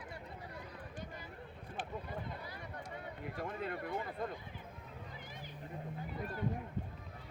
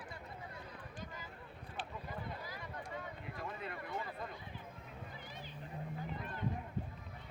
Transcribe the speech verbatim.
Y el chabón le lo pegó uno solo.